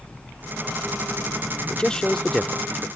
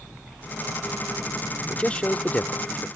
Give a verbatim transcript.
It just shows the difference between